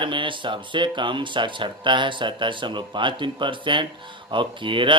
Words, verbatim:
में सबसे कम साक्षरता है सैंतालीस दशमलव पाँच तीन परसेंट और केरल